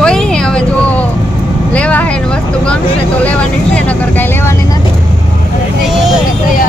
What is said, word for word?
કોઈ નહીં હવે જો લેવા હે વસ્તુ ગમશે તો લેવાની છે, નકર કાંઈ લેવાની નથી.